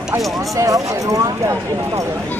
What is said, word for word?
还有啊，谁有？谁有啊？